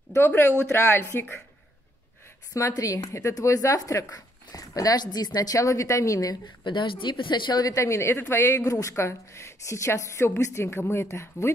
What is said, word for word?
Доброе утро, Альфик. Смотри, это твой завтрак. Подожди, сначала витамины. Подожди, сначала витамины. Это твоя игрушка. Сейчас все быстренько мы это выпьем.